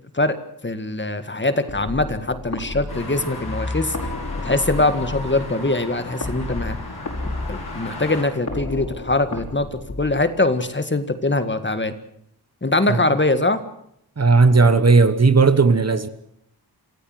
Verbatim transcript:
فرق في ال- في حياتك عامة، حتى مش شرط جسمك ان هو يخس. تحس بقى بنشاط غير طبيعي بقى، تحس ان انت مه- محتاج انك تجري وتتحرك وتتنطط في كل حتة، ومش تحس ان انت بتنهج ولا تعبان. انت عندك عربية صح؟ آه، عندي عربية ودي برضو من الأسباب.